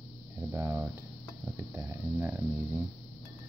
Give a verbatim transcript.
at about, look at that, isn't that amazing?